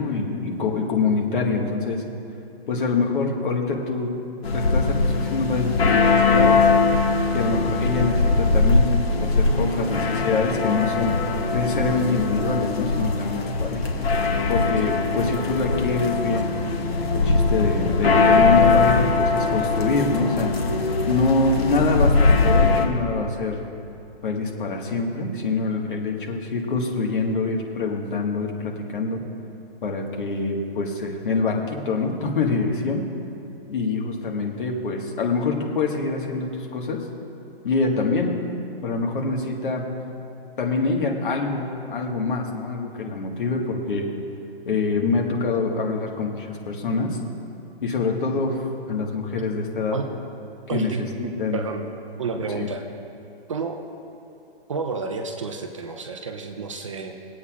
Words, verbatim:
y, y, co- y comunitaria. Entonces, pues a lo mejor ahorita tú estás satisfaciendo varias necesidades y a lo mejor ella necesita también hacer otras necesidades que no son necesariamente individuales, no sino también de pareja. Porque pues si tú la quieres bien, el chiste de, de, de una pareja pues es construir, ¿no? O sea, no, nada va a estar perfecto, nada va a ser feliz para siempre, sino el, el hecho es ir construyendo, ir preguntando, ir platicando para que pues el barquito, ¿no?, tome dirección y justamente pues a lo mejor tú puedes seguir haciendo tus cosas y ella también, pero a lo mejor necesita también ella algo, algo más, ¿no?, algo que la motive, porque eh, me ha tocado hablar con muchas personas y sobre todo a las mujeres de esta edad que Oye, necesitan perdón, una pregunta. decir, ¿Cómo, ¿Cómo abordarías tú este tema? O sea, es que a veces no sé